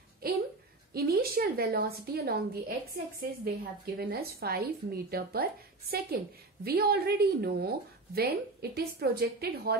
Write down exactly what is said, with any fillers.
In initial velocity along the x-axis, they have given us five meter per second. We already know when it is projected horizontally,